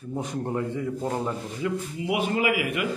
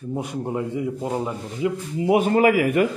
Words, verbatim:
मौसमको लागि चाहिँ यो पराल लाग्दो रहेछ। यो मौसमको लागि है